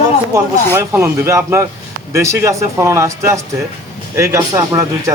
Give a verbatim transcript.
খুব অল্প সময় ফলন দেবে। আপনার দেশি গাছে ফলন আস্তে আস্তে এই গাছে আপনারা দুই চার